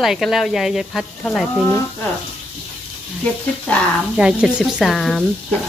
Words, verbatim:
เท่าไหร่กันแล้วยายยายพัดเท่าไหร่ปีนี้เจ็ดสิบสามยายเจ็ดสิบสาม